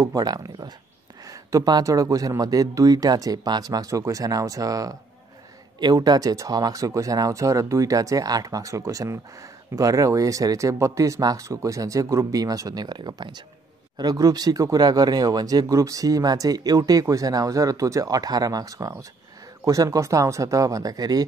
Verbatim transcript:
बाट आउने गर्छ। त्यो पाँचवटा क्वेसन मध्ये दुईटा चाहिँ पाँच मार्क्सको क्वेसन आउँछ, एउटा चाहिँ छ मार्क्सको क्वेसन आउँछ र दुईटा चाहिँ आठ मार्क्सको क्वेसन गरेर हो यसरी चाहिँ बत्तीस मार्क्सको क्वेसन चाहिँ ग्रुप बी मा सोध्ने गरेको पाइन्छ। र ग्रुप सी को कुरा गर्ने हो भने चाहिँ ग्रुप सी मा चाहिँ एउटै क्वेसन आउँछ र त्यो चाहिँ अठार मार्क्सको आउँछ। क्वेसन कस्तो आउँछ त भन्दाखेरि